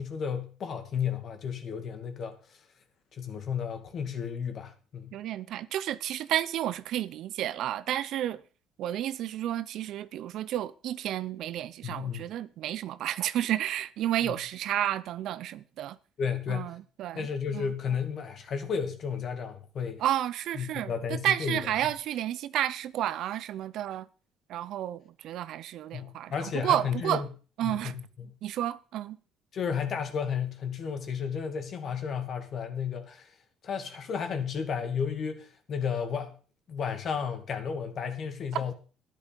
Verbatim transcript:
说的不好听点的话，就是有点那个，就怎么说呢，控制欲吧。嗯有点太，就是其实担心我是可以理解了，但是我的意思是说，其实比如说就一天没联系上，我觉嗯，得没什么吧，就是因为有时差啊等等什么的。对对，嗯，对，但是就是嗯。可能哎还是会有这种家长会哦，是嗯比较是，担心但但是这一点啊。还要去联系大使馆啊什么的，然后我觉得还是有点夸张。不而且还过不过，很这种，嗯，嗯嗯，你说，嗯。就是还大使馆很很郑重其事，真的在新华社上发出来那个，他说的还很直白，由于那个晚晚上赶论文，白天睡觉